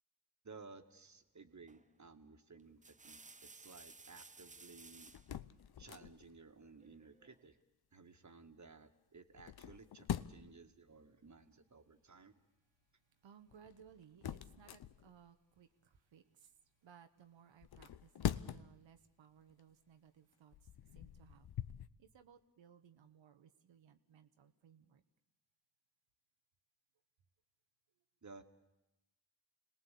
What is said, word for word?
That's a great um, reframing technique. It's like actively challenging your own inner critic. Have you found that it actually ch changes your mindset over time? Um, gradually, it's not a uh, quick fix, but the more I practice it, the less power those negative thoughts seem to have. It's about building a more resilient mental framework. That